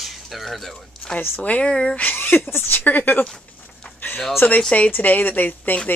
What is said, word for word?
Never heard that one. I swear. It's true. No, so they say today that they think they